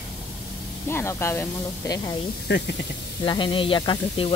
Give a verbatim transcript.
Ya no cabemos los tres ahí. La gente ya casi está igual.